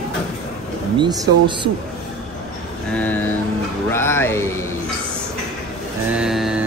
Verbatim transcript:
miso soup and rice and